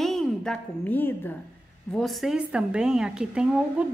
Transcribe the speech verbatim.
Além da comida, vocês também, aqui tem o algodão.